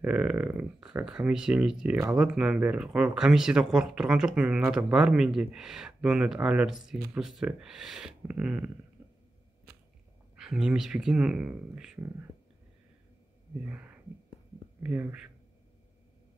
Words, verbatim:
комиссия не алат мен бер. Комиссияда коркуп турган жок, мен надо бар менде Donut Alerts деген просто немес бекен. Я